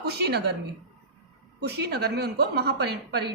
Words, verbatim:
कुशीनगर में कुशीनगर में उनको महापरिनिर्वाण